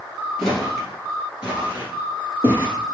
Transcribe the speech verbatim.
(no speech)